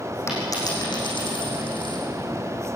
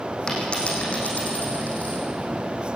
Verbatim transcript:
(no speech)